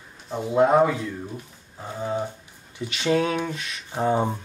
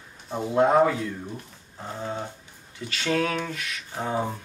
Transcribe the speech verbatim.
allow you uh, to change um,